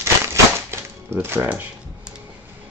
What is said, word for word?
for the trash.